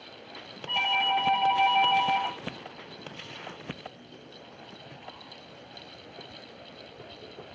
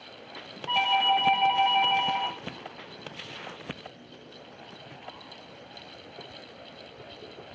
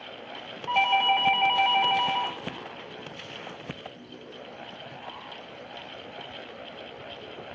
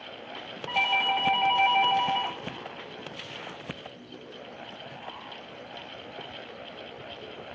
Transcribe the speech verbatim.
(no speech)